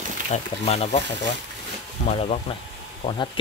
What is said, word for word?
Đây, cặp mana box này các bác, mana box này, con hát